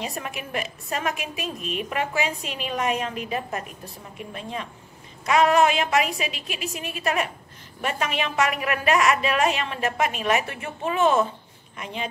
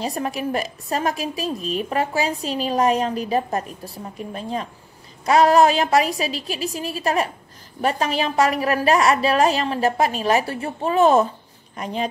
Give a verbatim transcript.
Semakin semakin tinggi, frekuensi nilai yang didapat itu semakin banyak. Kalau yang paling sedikit di sini kita lihat batang yang paling rendah adalah yang mendapat nilai tujuh puluh. Hanya